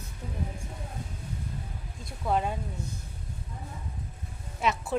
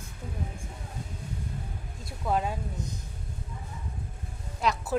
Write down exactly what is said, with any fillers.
কিছু করার নেই এখন।